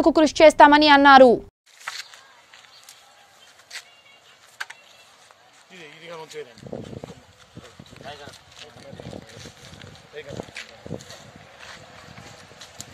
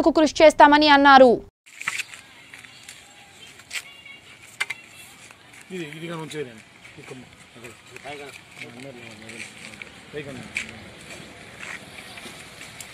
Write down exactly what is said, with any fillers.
కృషి చేస్తామని అన్నారు.